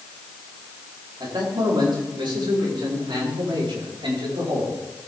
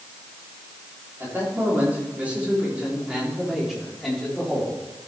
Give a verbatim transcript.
At that moment Missus Whittington and the Major entered the hall.